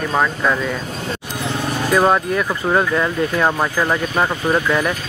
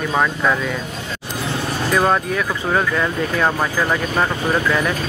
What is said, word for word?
Demand कर रहे हैं। उसके बाद ये खूबसूरत बैल देखें आप, माशाल्लाह कितना खूबसूरत बैल है।